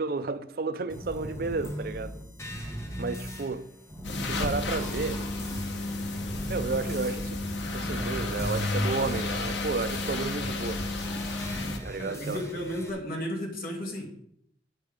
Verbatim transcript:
pelo lado que tu falou também do salão de beleza, tá ligado? Mas, tipo, se parar pra ver... Meu, eu acho, eu acho que você viu, né? Eu acho que é do homem, né? Mas, pô, eu acho que o bagulho é muito boa. Tá ligado? Então... Pelo menos na, na minha percepção, tipo assim,